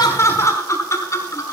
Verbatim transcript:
(no speech)